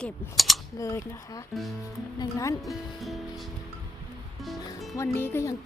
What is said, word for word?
เก็บเลยนะคะดังนั้นวันนี้ก็ยัง